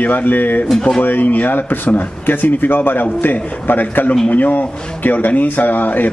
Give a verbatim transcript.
Llevarle un poco de dignidad a las personas. ¿Qué ha significado para usted, para el Carlos Muñoz, que organiza eh,